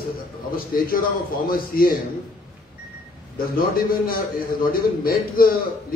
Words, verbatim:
Our stature of a former C M does not even have, has not even met the